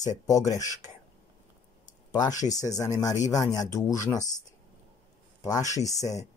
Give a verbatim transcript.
se pogreške, plaši se zanemarivanja dužnosti, plaši se